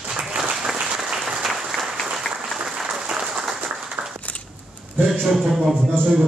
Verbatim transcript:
Pek çok toplantıdan sonra